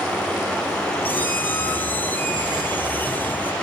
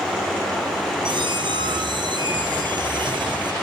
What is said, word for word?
(no speech)